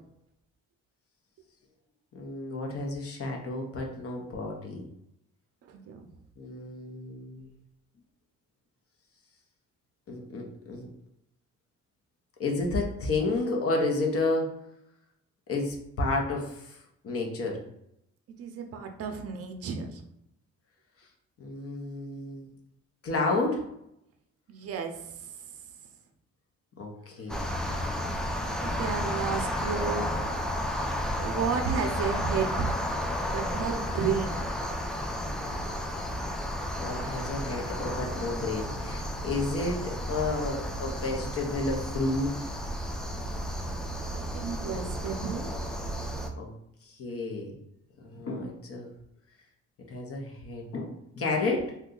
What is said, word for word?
Mm, what has a shadow but no body? Yeah. Mm, mm, mm, mm. Is it a thing or is it a is part of nature? It is a part of nature. Mm, cloud? Yes. Okay. Okay, I will ask you what has a head but no brain? What has a head but no brain? Is it a, a vegetable, a fruit? Think vegetable. Okay. Uh, it's a, it has a head. Carrot?